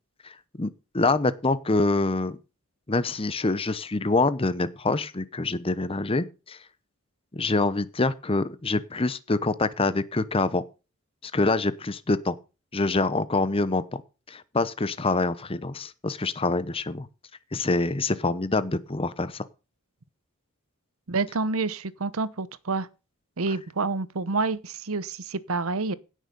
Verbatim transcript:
M- Là, maintenant que, même si je, je suis loin de mes proches, vu que j'ai déménagé, j'ai envie de dire que j'ai plus de contact avec eux qu'avant. Parce que là, j'ai plus de temps. Je gère encore mieux mon temps. Parce que je travaille en freelance, parce que je travaille de chez moi. Et c'est, c'est formidable de pouvoir faire ça. Ben, tant mieux, je suis content pour toi. Et pour, pour moi, ici aussi, c'est pareil.